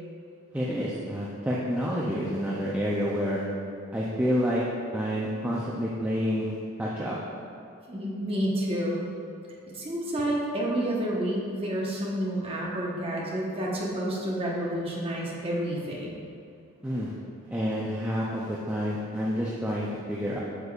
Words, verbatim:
It is. Uh, technology is another area where I feel like I'm constantly playing catch up. Me too. It seems like every other week there's some new app or gadget that's supposed to revolutionize everything. Mm. And half of the time, I'm just trying to figure